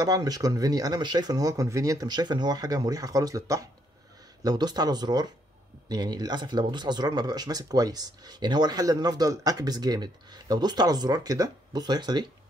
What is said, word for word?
طبعا مش كونفيني، انا مش شايف ان هو كونفينينت، مش شايف ان هو حاجه مريحه خالص للطحن. لو دوست على زرار، يعني للاسف لما بدوس على الزرار ما ببقاش ماسك كويس، يعني هو الحل ان انا افضل اكبس جامد. لو دوست على الزرار كده بص هيحصل ايه،